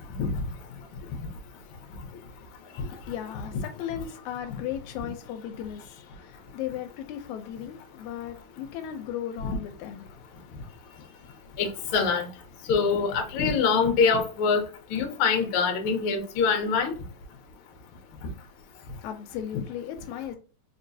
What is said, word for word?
Yeah, succulents are great choice for beginners. They were pretty forgiving, but you cannot go wrong with them. Excellent. So, after a long day of work, do you find gardening helps you unwind? Absolutely, it's my